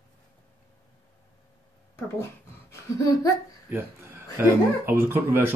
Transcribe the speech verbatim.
Purple. Yeah. Um, I was a controversial